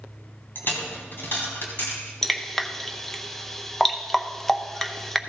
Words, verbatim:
(no speech)